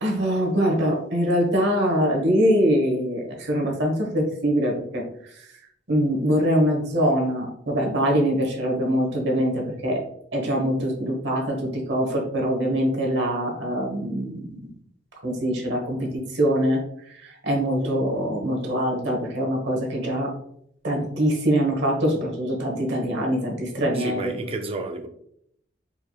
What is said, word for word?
Ah, guarda, in realtà lì sono abbastanza flessibile perché mh, vorrei una zona, vabbè, Bali mi piacerebbe molto ovviamente perché è già molto sviluppata, tutti i comfort, però ovviamente la, ehm, come si dice, la competizione è molto, molto alta perché è una cosa che già tantissimi hanno fatto, soprattutto tanti italiani, tanti Sì, ma stranieri. in che zona di